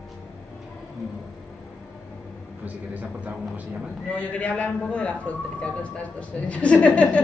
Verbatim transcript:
Pues si queréis aportar alguna cosilla más. No, yo quería hablar un poco de la frontera, ya que estás dos